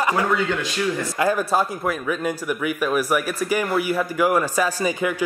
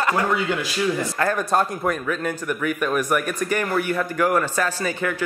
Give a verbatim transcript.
When were you gonna shoot him? I have a talking point written into the brief that was like, it's a game where you have to go and assassinate characters